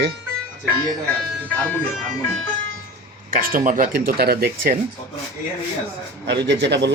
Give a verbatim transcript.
কাস্টমাররা কিন্তু তারা দেখছেন আর ওই যে যেটা বললাম